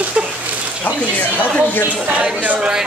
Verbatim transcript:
How can you, how can you get to I know, right?